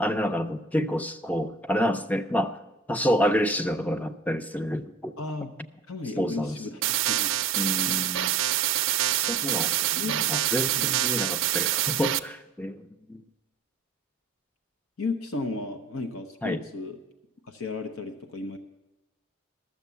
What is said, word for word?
あれなのかなと。結構、こう、あれなんですね。まあ、多少アグレッシブなところがあったりするああ、かなりスポーツなんです。うん。そうなんですね。あ、全然見えなかったけど。えゆうきさんは何かスポーツ昔やられたりとか今